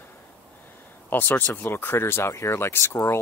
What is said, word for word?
all sorts of little critters out here, like squirrels.